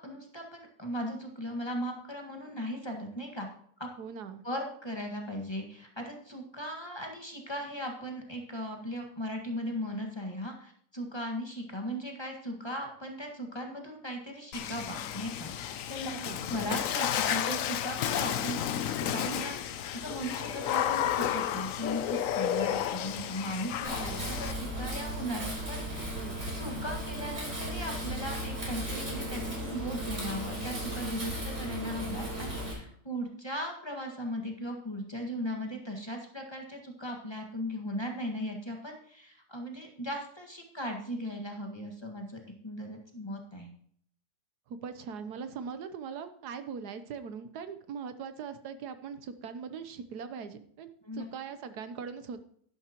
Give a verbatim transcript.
नुसतं पण माझं चुकलं, मला माफ करा म्हणून नाही चालत, नाही का? हो ना. वर्क करायला पाहिजे. आता चुका आणि शिका हे आपण एक अ, आपल्या मराठीमध्ये म्हणच आहे हां. चुका आणि शिका म्हणजे काय? चुका पण त्या चुकांमधून काहीतरी शिकावा, नाही का? तर नक्कीच मला असं वाटतं, की जर चुका केल्या आपण तर आपल्याला असं म्हणू शकत नाही, की मी खूपच चांगली मी खूप चांगला अ, माणूस आहे. तर चुका या होणारच. पण चुका केल्यानंतरही आपल्याला एक काहीतरी म्हणजे त्याच्यातून बोध घ्यावं, त्या चुका दुरुस्त करायला हव्यात आणि पुढच्या प्रवासामध्ये किंवा पुढच्या जीवनामध्ये तशाच प्रकारच्या चुका आपल्या हातून घे होणार नाही ना, याची आपण अ, म्हणजे जास्त अशी काळजी घ्यायला हवी, असं माझं एकंदरच मत आहे. खूपच छान. मला समजलं तुम्हाला काय बोलायचंय म्हणून. कारण महत्त्वाचं असतं, की आपण चुकांमधून शिकलं पाहिजे. कारण चुका या नक्कीच. सगळ्यांकडूनच होतात.